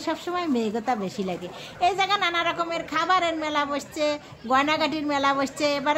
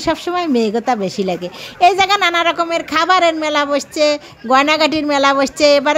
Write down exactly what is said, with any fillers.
সবসময় মেয়ে কথা বেশি লাগে। এই জায়গা নানা রকমের খাবারের মেলা বসছে, গয়নাগাটির মেলা বসছে। এবার